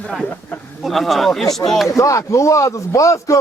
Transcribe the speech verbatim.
Ага, и что? Так, ну ладно, с Басковым